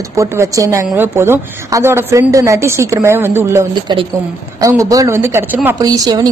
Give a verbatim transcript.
போட்டு வச்சேன்னாங்களே போதும், அதோட ஃப்ரெண்டு நாட்டி சீக்கிரமே வந்து உள்ள வந்து கிடைக்கும், அவங்க பேர்டு வந்து கிடைச்சிடும். அப்புறம் ஈஸியாவே